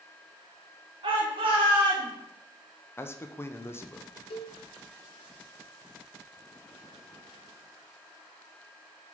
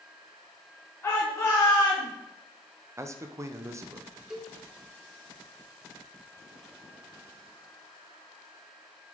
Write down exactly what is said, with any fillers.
As for Queen Elizabeth